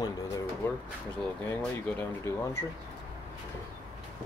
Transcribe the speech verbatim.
window there would work. There's a little gangway. You go down to do laundry.